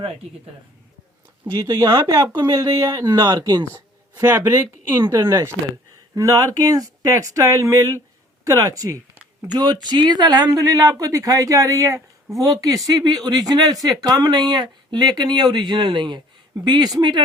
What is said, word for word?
Variety की तरफ जी। तो यहाँ पे आपको मिल रही है नारकिन्स fabric international, नारकिन्स textile mill Karachi. जो चीज अल्हम्दुलिल्लाह आपको दिखाई जा रही है वो किसी भी ओरिजिनल से कम नहीं है, लेकिन ये ओरिजिनल नहीं है। बीस मीटर